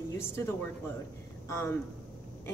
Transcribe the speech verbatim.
used to the workload. Um,